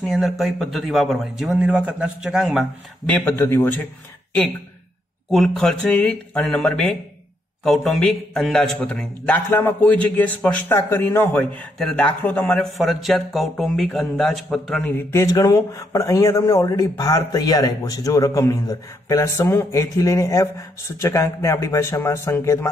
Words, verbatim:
ની અંદર કઈ પદ્ધતિ વાપરવાની? જીવન નિર્વાહ ખર્ચના સૂચકાંકમાં બે પદ્ધતિઓ છે, એક કુલ ખર્ચની રીત અને નંબર બે કૌટુંબિક અંદાજપત્રની. દાખલામાં કોઈ જગ્યાએ સ્પષ્ટતા કરી ન હોય ત્યારે દાખલો તમારે ફરજિયાત કૌટુંબિક અંદાજપત્રની રીતે જ ગણવો, પણ અહીંયા તમને ઓલરેડી ભાર તૈયાર આપ્યો છે. જો રકમની અંદર પહેલા સમૂહ એ થી લઈને એફ, સૂચકાંકને આપણી ભાષામાં સંકેતમાં